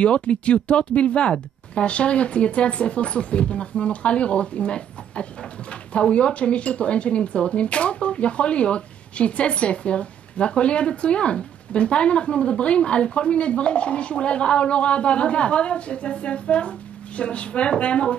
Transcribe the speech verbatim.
להיות לטיוטות בלבד. כאשר יצא הספר סופית, אנחנו נוכל לראות אם הטעויות שמישהו טוען שנמצאות, נמצאות פה. יכול להיות שיצא ספר והכל יהיה מצוין. בינתיים אנחנו מדברים על כל מיני דברים שמישהו אולי ראה או לא ראה בעבודה. יכול להיות שיצא ספר שמשווה בין